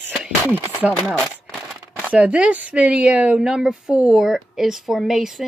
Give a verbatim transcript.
something else. So this video, number four, is for Mason.